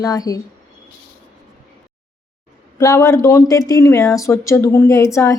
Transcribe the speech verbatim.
आहे. फ्लावर दोन ते तीन वेळा स्वच्छ धुवून घ्यायचा आहे.